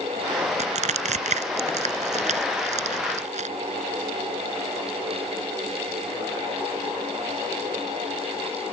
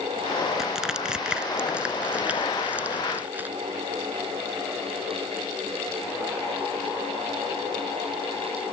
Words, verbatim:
(no speech)